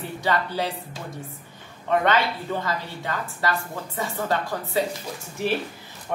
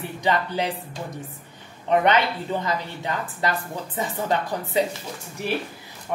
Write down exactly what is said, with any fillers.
the dartless bodies. All right, you don't have any darts. That's what that's not that concept for today.